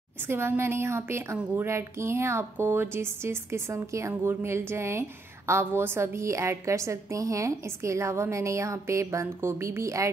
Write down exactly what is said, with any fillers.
इसके बाद मैंने यहाँ पे अंगूर ऐड किए हैं। आपको जिस जिस किस्म के अंगूर मिल जाएं आप वो सभी ऐड कर सकते हैं। इसके अलावा मैंने यहाँ पे बंद गोभी भी ऐड